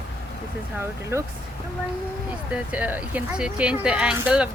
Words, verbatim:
This is how it looks. Is the uh, you can see, change the angle of